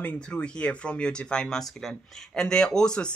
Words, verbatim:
coming through here from your divine masculine. And they're also